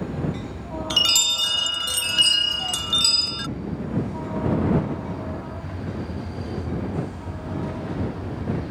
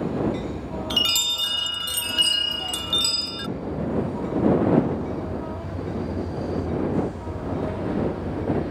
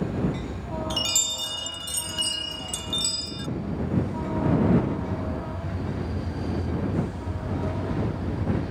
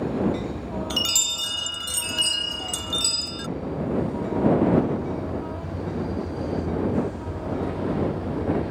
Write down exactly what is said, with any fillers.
(no speech)